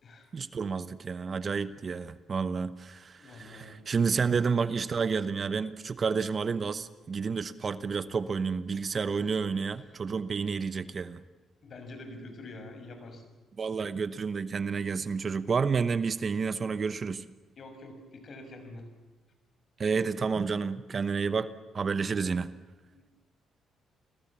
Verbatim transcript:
Hiç durmazdık ya. Acayipti ya. Vallahi. Vallahi. Şimdi sen dedin bak iştaha geldim ya. Ben küçük kardeşimi alayım da az gideyim de şu parkta biraz top oynayayım. Bilgisayar oynuyor oynuyor. Çocuğun beyni eriyecek ya. Bence de bir götür ya. İyi yaparsın. Vallahi götüreyim de kendine gelsin bir çocuk. Var mı benden bir isteğin? Yine sonra görüşürüz. Yok yok. Dikkat et kendine. E, hadi tamam canım. Kendine iyi bak. Haberleşiriz yine.